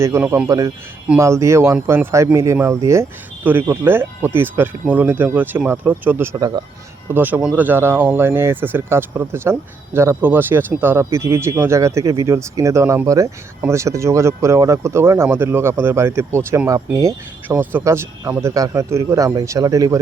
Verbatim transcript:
যে কোনো কোম্পানির মাল দিয়ে ওয়ান পয়েন্ট ফাইভ মিলি মাল দিয়ে তৈরি করলে প্রতি স্কোয়ার ফিট মূল্য নির্ধারণ করেছি মাত্র চোদ্দোশো টাকা। তো দর্শক বন্ধুরা, যারা অনলাইনে এসএসের কাজ করাতে চান, যারা প্রবাসী আছেন, তারা পৃথিবীর যে কোনো জায়গা থেকে ভিডিওর স্ক্রিনে দেওয়া নাম্বারে আমাদের সাথে যোগাযোগ করে অর্ডার করতে পারেন। আমাদের লোক আপনাদের বাড়িতে পৌঁছে মাপ নিয়ে সমস্ত কাজ আমাদের কারখানায় তৈরি করে আমরা ইনশাআল্লাহ ডেলিভারি